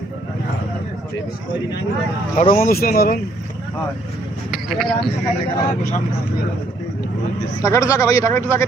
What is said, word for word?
খাটো মানুষ না নরম টাকাটা টাকা ভাই টাকা একটু টাকা